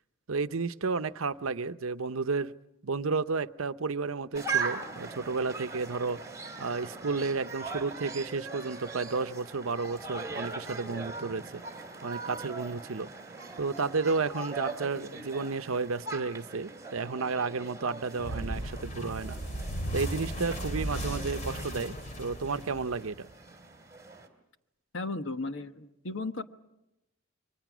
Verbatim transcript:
তো এই জিনিসটাও অনেক খারাপ লাগে যে বন্ধুদের বন্ধুরাও তো একটা পরিবারের মতোই ছিল। ছোটবেলা থেকে ধরো আহ, স্কুলের একদম শুরু থেকে শেষ পর্যন্ত প্রায় দশ বছর বারো বছর অনেকের সাথে বন্ধুত্ব রয়েছে, অনেক কাছের বন্ধু ছিল। তো তাদেরও এখন যার যার জীবন নিয়ে সবাই ব্যস্ত হয়ে গেছে। তো এখন আগের আগের মতো আড্ডা দেওয়া হয় না, একসাথে ঘোরা হয় না। তো এই জিনিসটা খুবই মাঝে মাঝে কষ্ট দেয়। তো তোমার কেমন লাগে এটা? হ্যাঁ বন্ধু, মানে জীবন তো